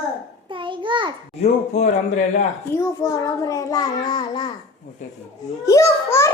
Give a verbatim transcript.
Tiger. U for umbrella. U for umbrella. La la. What is it? U, U for